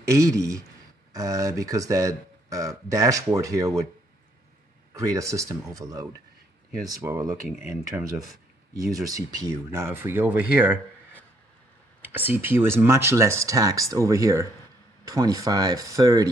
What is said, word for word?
eighty uh, because that uh, dashboard here would create a system overload. Here's what we're looking in terms of user C P U. Now, if we go over here, C P U is much less taxed over here, twenty-five, thirty.